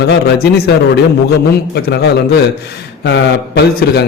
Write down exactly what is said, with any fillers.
ரஜினி சாரோடைய முகமும் பார்த்தீங்கன்னாக்கா அதில் வந்து பதிச்சிருக்காங்க.